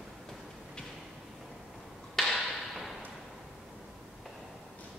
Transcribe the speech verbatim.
(no speech)